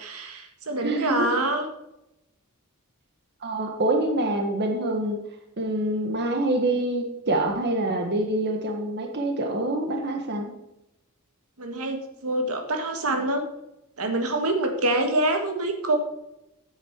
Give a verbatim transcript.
Sao đỉnh vậy? Ờ, ủa nhưng mà bình thường ừm, Mai hay đi chợ hay là đi đi vô trong mấy cái chỗ bách hóa xanh? Mình hay vô chỗ Bách Hóa Xanh á. Tại mình không biết mặt cả giá với mấy cung.